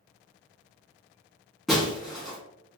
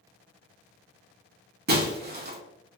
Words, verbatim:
(no speech)